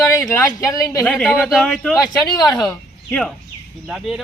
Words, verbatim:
રાજ ઘેર લઈને બેસી શનિવાર હ